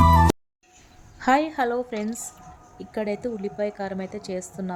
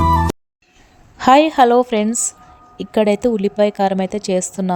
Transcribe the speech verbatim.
Hi hello friends, ఇక్కడైతే ఉల్లిపాయ కారం అయితే చేస్తున్నాను.